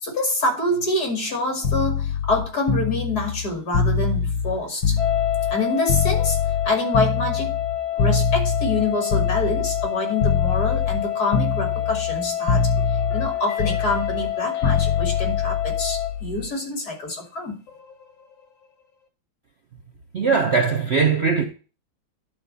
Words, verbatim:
So this subtlety ensures the outcome remain natural rather than forced. And in this sense, I think white magic respects the universal balance, avoiding the moral and the karmic repercussions that you know often accompany black magic, which can trap its users in cycles of harm. Yeah, that's a fair critic.